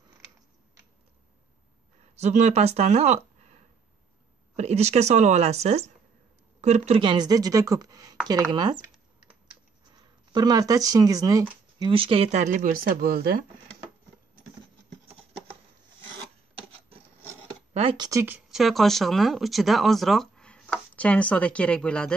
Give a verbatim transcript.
Zubnoy pastani bir idishga solib olasiz. Ko'rib turganingizdek juda ko'p kerak emas. Bir marta tishingizni yuvishga yetarli bo'lsa bo'ldi. Va kichik choy qoshiqni uchida ozroq chayni soda kerak bo'ladi.